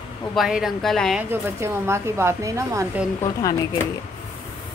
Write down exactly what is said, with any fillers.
वो बाहिर अंकल आए हैं जो बच्चे मम्मा की बात नहीं ना मानते, उनको उठाने के लिए।